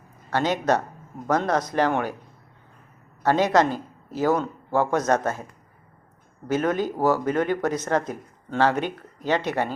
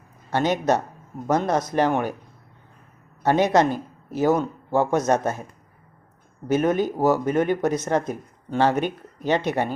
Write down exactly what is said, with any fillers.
अनेकदा बंद असल्यामुळे अनेकांनी येऊन वापस जात आहेत. बिलोली व बिलोली परिसरातील नागरिक या ठिकाणी